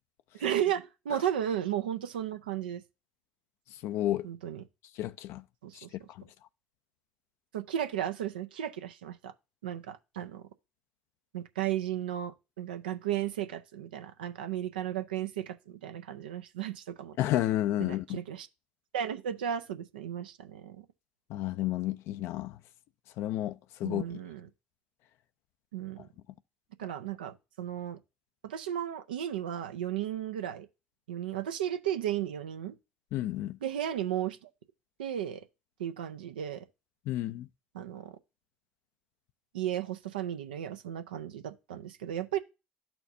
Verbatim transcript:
いや、もう多分、もうほんとそんな感じです。すごい。ほんとに。キラキラそうそうそうそう。してる感じだ。そう、キラキラ、そうですね、キラキラしてました。なんか、あの、なんか外人の、なんか学園生活みたいな、なんかアメリカの学園生活みたいな感じの人たちとかも、うんうなんかんキラキラしみたいな人たちは、そうですね、いましたね。ああ、でもいいな。それもすうごい、ん。うあん。の、だから、なんか、その、私も家にはよにんぐらい、よにん、私入れて全員でよにんうんうん。で、部屋にもう一人いて、っていう感じで、うん。あの、家、ホストファミリーの家はそんな感じだったんですけど、やっぱり